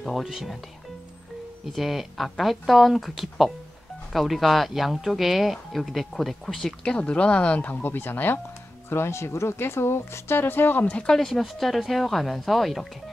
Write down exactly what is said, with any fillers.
넣어주시면 돼요. 이제 아까 했던 그 기법, 그러니까 우리가 양쪽에 여기 네 코 네 코씩 계속 늘어나는 방법이잖아요. 그런 식으로 계속 숫자를 세어가면서, 헷갈리시면 숫자를 세어가면서 이렇게